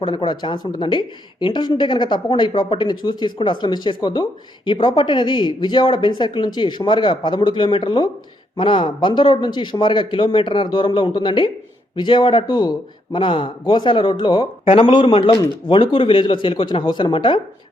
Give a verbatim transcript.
కూడా ఛాన్స్ ఉంటుందండి. ఇంట్రెస్ట్ ఉంటే కనుక తప్పకుండా ఈ ప్రాపర్టీని చూసి తీసుకుంటే అసలు మిస్ చేసుకోవద్దు. ఈ ప్రాపర్టీ అనేది విజయవాడ బెంచ్ సర్కిల్ నుంచి సుమారుగా పదమూడు కిలోమీటర్లు, మన బందర్ రోడ్ నుంచి సుమారుగా కిలోమీటర్న్నర దూరంలో ఉంటుందండి. విజయవాడ టు మన గోశాల రోడ్లో పెనమలూరు మండలం వణుకూరు విలేజ్లో చేరుకొచ్చిన హౌస్ అనమాట.